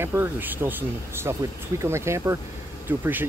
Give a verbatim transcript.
Camper. There's still some stuff we have to tweak on the camper. Do appreciate